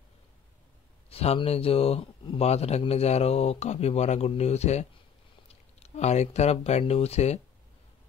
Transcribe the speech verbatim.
सामने जो बात रखने जा रहा हूँ वो काफ़ी बड़ा गुड न्यूज़ है और एक तरफ बैड न्यूज़ है।